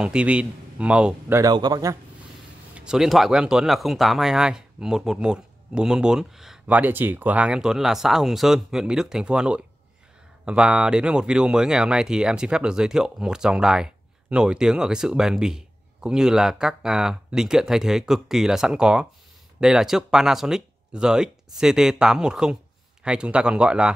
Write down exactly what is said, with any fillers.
tivi màu đời đầu các bác nhé. Số điện thoại của em Tuấn là không tám hai hai một một một bốn bốn bốn và địa chỉ cửa hàng em Tuấn là xã Hùng Sơn, huyện Mỹ Đức, thành phố Hà Nội. Và đến với một video mới ngày hôm nay thì em xin phép được giới thiệu một dòng đài nổi tiếng ở cái sự bền bỉ cũng như là các à, linh kiện thay thế cực kỳ là sẵn có. Đây là chiếc Panasonic R X C T tám một không hay chúng ta còn gọi là